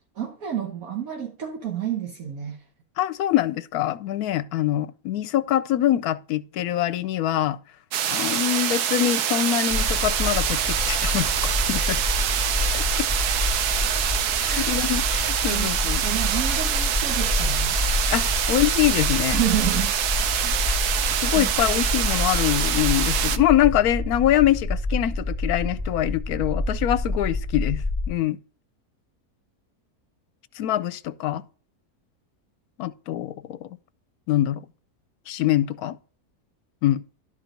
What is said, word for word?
名古屋の方もあんまり行ったことないんですよね。あ、そうなんですか。もうね、あの、味噌カツ文化って言ってる割には、うん、別にそんなに味噌カツまだこっち来てたのか。いろんな、そうそうそう。でも何でも美味しいですからね。あ、美味しいですね。すごいいっぱい美味しいものあるんですけど、まあなんかね、名古屋飯が好きな人と嫌いな人はいるけど、私はすごい好きです。うん。ひつまぶしとか、あと、なんだろう、きしめんとか。うん。